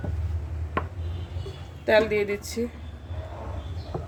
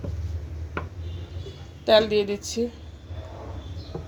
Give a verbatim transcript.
তেল দিয়ে দিচ্ছি।